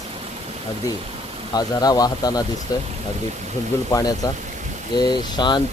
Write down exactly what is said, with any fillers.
अगदी हा झरा वाहताना दिसतोय, अगदी भुलभुल पाण्याचा. हे शांत